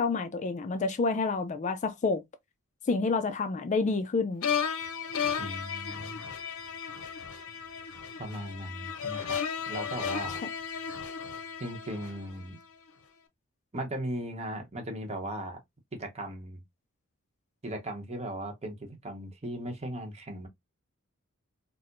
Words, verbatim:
เป้าหมายตัวเองอะมันจะช่วยให้เราแบบว่าสโคปสิ่งที่เราจะทำอะได้ดีขึ้นประมาณนั้นใช่ไหมครับแล้วก็ว่าจริงๆมันจะมีงานมันจะมีแบบว่ากิจกรรม กิจกรรมที่แบบว่าเป็นกิจกรรมที่ไม่ใช่งานแข่ง